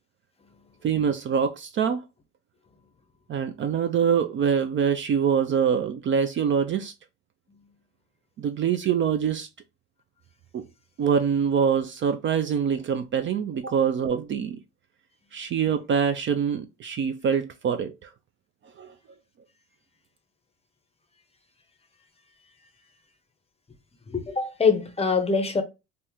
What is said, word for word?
famous rock star, and another where, where she was a glaciologist. The glaciologist one was surprisingly compelling because of the sheer passion she felt for it. A uh, glacier.